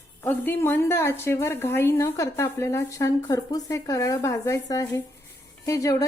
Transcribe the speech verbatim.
अगदी मंद आचेवर घाई न करता आपल्याला छान खरपूस हे कराळ भाजायचं आहे। हे जेवढं